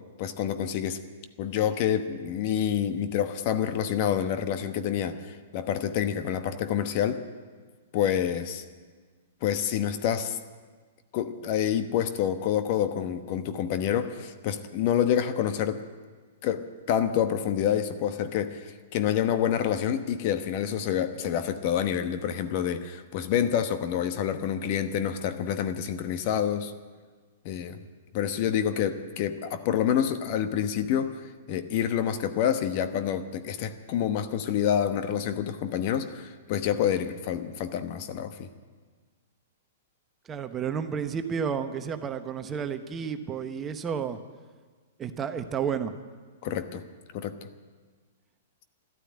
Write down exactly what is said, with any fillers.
pues cuando consigues, pues yo que mi, mi trabajo estaba muy relacionado en la relación que tenía la parte técnica con la parte comercial, pues, pues si no estás co- ahí puesto codo a codo con, con tu compañero, pues no lo llegas a conocer ca- tanto a profundidad y eso puede hacer que, que no haya una buena relación y que al final eso se vea, se vea afectado a nivel de, por ejemplo, de pues ventas o cuando vayas a hablar con un cliente no estar completamente sincronizados. Eh, por eso yo digo que, que a- por lo menos al principio eh, ir lo más que puedas y ya cuando te- estés como más consolidada una relación con tus compañeros, pues ya poder ir, fal- faltar más a la ofi. Claro, pero en un principio, aunque sea para conocer al equipo y eso, está, está bueno. Correcto, correcto.